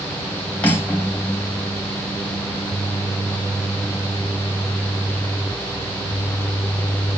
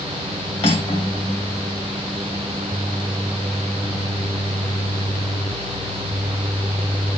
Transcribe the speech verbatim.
(no speech)